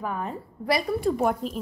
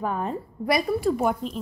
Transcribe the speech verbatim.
Welcome to Botany